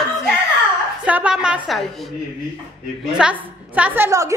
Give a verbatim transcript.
Ça va massage. Ça, ça c'est l'orgue.